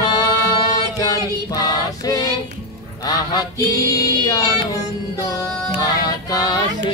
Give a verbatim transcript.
তারি পাশে আহা কি আনন্দ আকাশে।